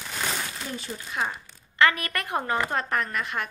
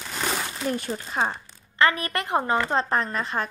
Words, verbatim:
หนึ่งชุดค่ะอันนี้เป็นของน้องตัวตังนะคะ